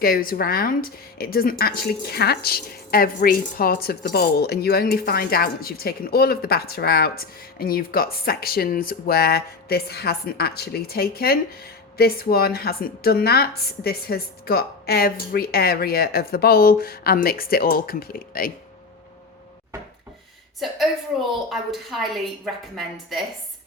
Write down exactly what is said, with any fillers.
goes round. It doesn't actually catch every part of the bowl, and you only find out once you've taken all of the batter out and you've got sections where this hasn't actually taken. This one hasn't done that. This has got every area of the bowl and mixed it all completely. So overall, I would highly recommend this.